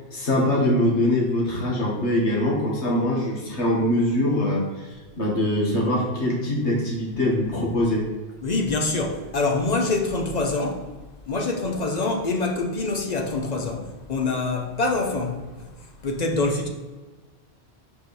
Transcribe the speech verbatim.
sympa de me donner votre âge un peu également, comme ça moi je serai en mesure, heu, bah, de savoir quel type d'activité vous proposez. Oui, bien sûr. Alors moi j'ai trente-trois ans. Moi j'ai trente-trois ans et ma copine aussi a trente-trois ans. On n'a pas d'enfant. Peut-être dans le futur.